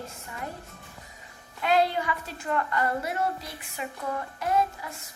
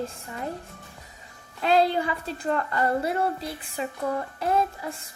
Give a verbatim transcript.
this size. And you have to draw a little big circle and a